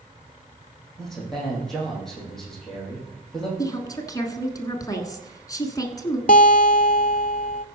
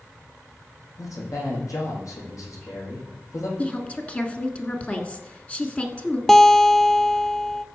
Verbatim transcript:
"That's a bad job," said Missus Carey. For though he helped her carefully to her place, she sank to move